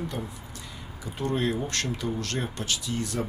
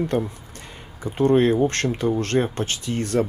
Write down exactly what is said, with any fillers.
которые, в общем-то, уже почти забыли.